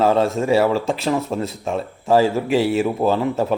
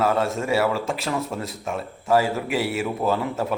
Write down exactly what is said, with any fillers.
ಆರಾಧಿಸಿದರೆ ಅವಳು ತಕ್ಷಣ ಸ್ಪಂದಿಸುತ್ತಾಳೆ. ತಾಯಿ ದುರ್ಗೆ ಈ ರೂಪವು ಅನಂತ ಫಲ